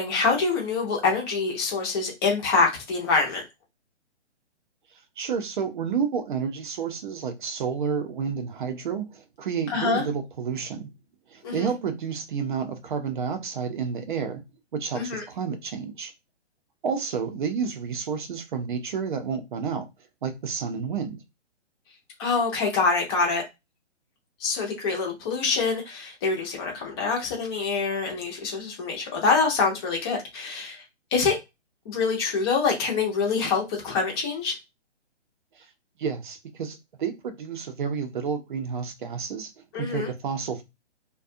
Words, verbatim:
How do renewable energy sources impact the environment? Sure. So renewable energy sources like solar, wind, and hydro create very Uh-huh. little pollution. They Mhm. help reduce the amount of carbon dioxide in the air, which helps with Mhm. climate change. Also, they use resources from nature that won't run out, like the sun and wind. Oh, okay, got it, got it. So they create little pollution, they reduce the amount of carbon dioxide in the air, and they use resources from nature. Well, that all sounds really good. Is it really true though? Like, can they really help with climate change? Yes, because they produce very little greenhouse gases compared to Mhm. fossil